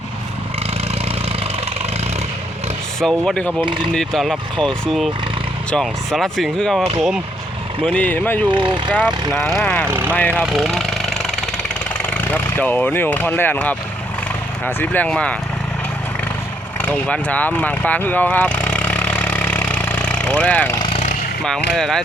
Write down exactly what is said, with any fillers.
สวัสดีครับผมยินดีต้อนรับเข้าสู่ช่องสลัดสิ่งคือเก่าครับผมมื้อนี้มาอยู่กับหน้างานใหม่ครับผมกับเจ้านิวฮอนแลนด์ครับห้าสิบแรงมาตรงพันสามหมางปลาคือเก่าครับโอ้แรงหมางไม่ได้